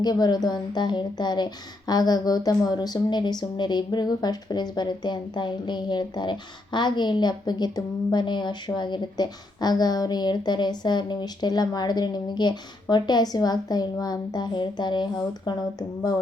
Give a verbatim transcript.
ಹಂಗೆ ಬರೋದು ಅಂತ ಹೇಳ್ತಾರೆ. ಆಗ ಗೌತಮ್ ಅವರು ಸುಮ್ಮನಿರಿ ಸುಮ್ಮನಿರಿ ಇಬ್ಬರಿಗೂ ಫಸ್ಟ್ ಪ್ರೈಸ್ ಬರುತ್ತೆ ಅಂತ ಇಲ್ಲಿ ಹೇಳ್ತಾರೆ. ಹಾಗೆ ಇಲ್ಲಿ ಅಪ್ಪಗೆ ತುಂಬಾ ಹಸಿವಾಗಿರುತ್ತೆ. ಆಗ ಅವರು ಹೇಳ್ತಾರೆ, ಸರ್ ನೀವು ಇಷ್ಟೆಲ್ಲ ಮಾಡಿದ್ರೆ ನಿಮಗೆ ಹೊಟ್ಟೆ ಹಸಿವು ಆಗ್ತಾ ಇಲ್ವಾ ಅಂತ ಹೇಳ್ತಾರೆ. ಹೌದು ಕಣೋ ತುಂಬ